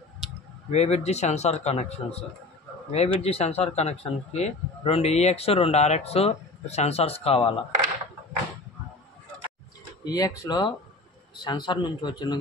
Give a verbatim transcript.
వేవ్బ్రిడ్జ్ censor connections. వేవ్బ్రిడ్జ్ censor కనెక్షన్స్కి రెండు EX రెండు RX sensors కావాలా. ఈఎక్స్లో సెన్సార్ నుంచి వచ్చిన